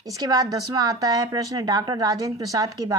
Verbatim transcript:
इसके बाद दसवां आता है प्रश्न, डॉक्टर राजेंद्र प्रसाद की बात